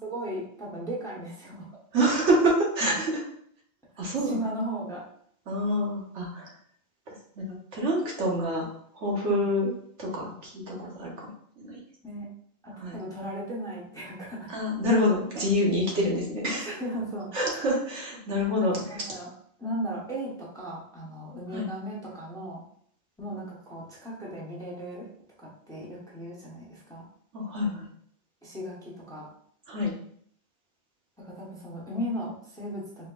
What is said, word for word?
すごい多分でかいんですよ。あ、そう島の方が。あーあ、なんかプランクトンが豊富とか聞いたことあるかもしれないです。ね、あとはい。取られてないっていうか。あ、なるほど。自由に生きてるんですね。そうそう。なるほど。なんだろう、なんだろう、エイとか、あの、ウミガメとかの、もうなんかこう、近くで見れるとかってよく言うじゃないですか。あ、は石垣とか。いはい。はい。だから多分その海の生物た